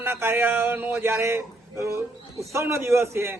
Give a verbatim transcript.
કાર્યનો જ્યારે ઉત્સવનો દિવસ છે